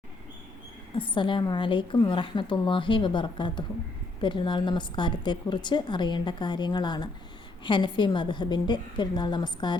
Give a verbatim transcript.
അസ്സലാമു അലൈക്കും വറഹ്മത്തുള്ളാഹി വബറകാതുഹു. പെരുന്നാൾ നമസ്കാരത്തെക്കുറിച്ച് അറിയേണ്ട കാര്യങ്ങളാണ്. ഹനഫി മദ്ഹബിൻ്റെ പെരുന്നാൾ നമസ്കാര